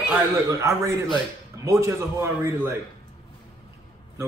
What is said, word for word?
All right, look, look, I rated like Mochi as a whole. I rated like no